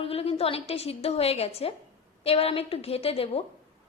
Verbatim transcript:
ওইগুলো কিন্তু অনেকটাই সিদ্ধ হয়ে গেছে। এবার আমি একটু ঘেটে দেব।